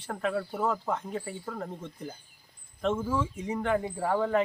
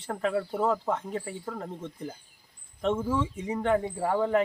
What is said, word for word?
ತಗೊಳ್ತಾರೋ ಅಥವಾ ಹಾಗೆ ತೆಗಿತಾರೋ ನಮಗೆ ಗೊತ್ತಿಲ್ಲ. ತೆಗೆದು ಇಲ್ಲಿಂದ ಅಲ್ಲಿ ಗ್ರಾವೆಲ್